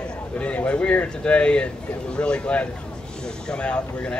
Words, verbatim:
But anyway, we're here today, and, and we're really glad that you know, to come out. And we're going to